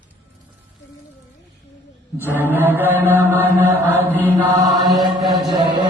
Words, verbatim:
जनगण मन अधिनायक जय।